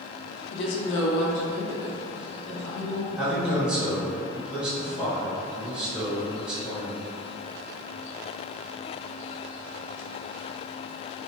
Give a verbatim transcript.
He doesn't know what to make of it. The Bible. Having done so, he placed the file on the stove and explained,